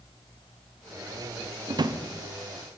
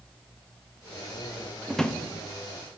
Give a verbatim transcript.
(no speech)